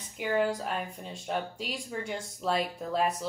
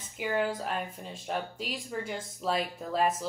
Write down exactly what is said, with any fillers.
mascaras I finished up. These were just like the last little